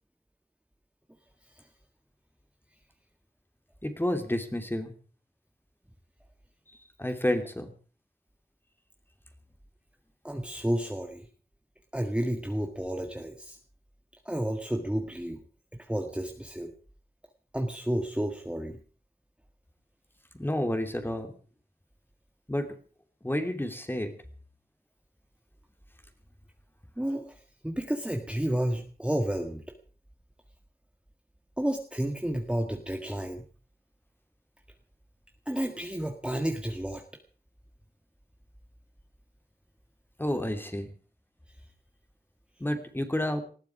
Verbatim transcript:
It was dismissive. I felt so. I'm so sorry. I really do apologize. I also do believe it was dismissive. I'm so, so sorry. No worries at all. But why did you say it? Well, because I believe I was overwhelmed. I was thinking about the deadline, and I believe I panicked a lot. Oh, I see. But you could have